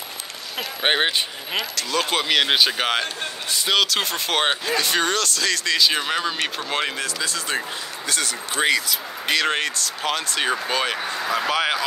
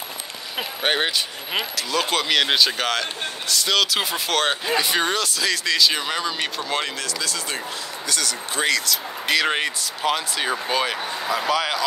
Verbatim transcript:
Right, Rich? Mm-hmm. Look what me and Richard got. Still two for four. If you're real Slay Station, you remember me promoting this. This is the this is a great Gatorade sponsor your boy. I buy it